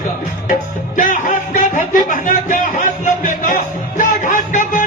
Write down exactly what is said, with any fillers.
क्या हाथ का धरती बहना, क्या हाथ लब देगा, क्या घाट का